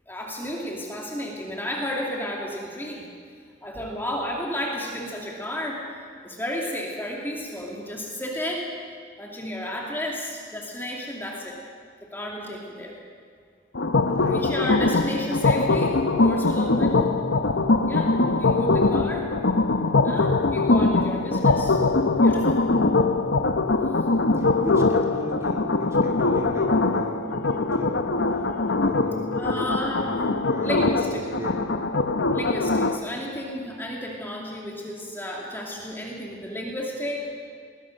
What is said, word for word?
Absolutely, it's fascinating. When I heard of it, I was intrigued. I thought, wow, I would like to sit in such a car. It's very safe, very peaceful. You just sit in, punch in your address, destination, that's it. The car will take you there. Reach your destination safely, doors will open. Yeah, you move the car, and you go on with your business. Beautiful. Uh, linguistic. Linguistic. So anything, any technology which is uh, attached to anything with the linguistic,